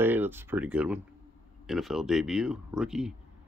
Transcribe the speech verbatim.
Hey, that's a pretty good one. N F L debut, rookie,